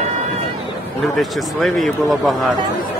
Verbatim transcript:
Люди щасливі і було багато.